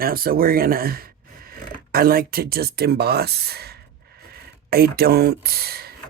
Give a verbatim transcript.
Now, so we're gonna, I like to just emboss. I don't